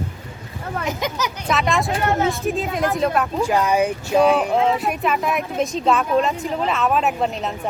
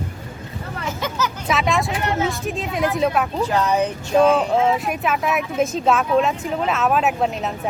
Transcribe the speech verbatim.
চাটা আসলে খুব মিষ্টি দিয়ে ফেলেছিল কাকু, তো সেই চাটা একটু বেশি গা কোলাচ্ছিল বলে আবার একবার নিলাম চা।